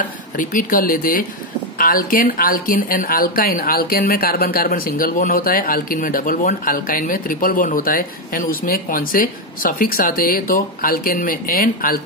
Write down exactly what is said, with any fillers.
Repeat कर लेते हैं। Alcaine, आल्किन and alkyne. आल्केन में कार्बन कार्बन सिंगल बॉन्ड होता है, आल्किन में डबल बॉन्ड, अल्काइन में ट्रिपल बॉन्ड होता है। एंड उसमें कौन से सफिक्स आते हैं, तो आल्केन में एन,